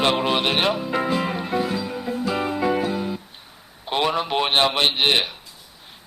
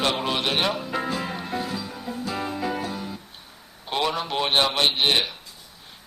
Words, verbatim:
그러거든요. 그거는 뭐냐면 이제